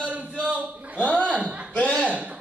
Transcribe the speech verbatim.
Be